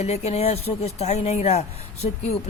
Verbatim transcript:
लेकिन यह सुख स्थायी नहीं रहा। सुख की